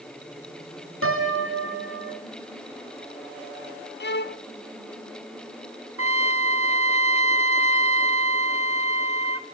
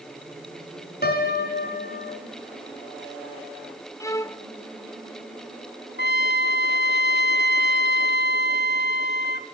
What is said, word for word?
(no speech)